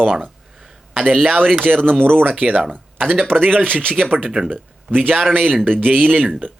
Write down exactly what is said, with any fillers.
മാണ്. അതെല്ലാവരും ചേർന്ന് മുറിവുണക്കിയതാണ്. അതിൻ്റെ പ്രതികൾ ശിക്ഷിക്കപ്പെട്ടിട്ടുണ്ട്, വിചാരണയിലുണ്ട്, ജയിലിലുണ്ട്.